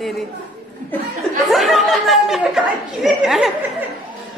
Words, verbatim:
Seni.